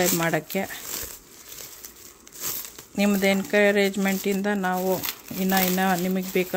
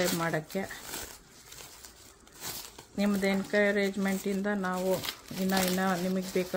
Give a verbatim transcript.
ಮಾಡೋಕ್ಕೆ ನಿಮ್ಮದು ಎನ್ಕರೇಜ್ಮೆಂಟಿಂದ ನಾವು ಇನ್ನು ಇನ್ನು ನಿಮಗೆ ಬೇಕಾದ